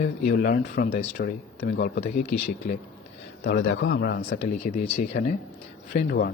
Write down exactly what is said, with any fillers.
You learned from the story, তুমি গল্প থেকে কি শিখলে? তাহলে দেখো আমরা আনসারটা লিখে দিয়েছি এখানে। Friend one,